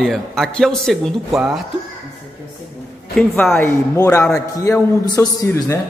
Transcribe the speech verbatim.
Aqui é o segundo quarto. Esse aqui é o segundo. Quem vai morar aqui é um dos seus filhos, né?